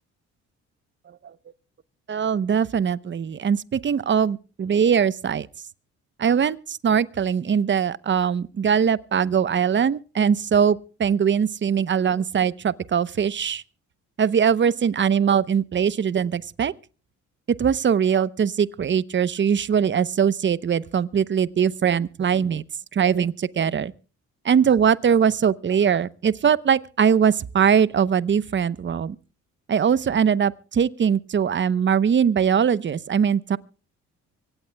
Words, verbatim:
Well, definitely. And speaking of rare sites, I went snorkeling in the um, Galapago Island and saw penguins swimming alongside tropical fish. Have you ever seen animals in place you didn't expect? It was so real to see creatures you usually associate with completely different climates thriving together. And the water was so clear. It felt like I was part of a different world. I also ended up taking to a marine biologist. I mean,